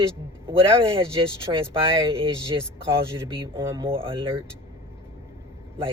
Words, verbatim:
whatever has just transpired has just caused you to be on more alert.